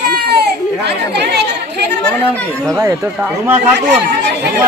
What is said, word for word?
দাদা এত রুমা খাতুন।